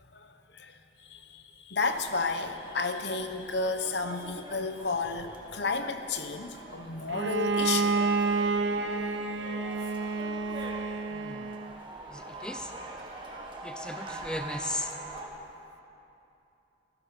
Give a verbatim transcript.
That's why I think uh, some people call climate change a moral issue. Is- It is. It's about fairness.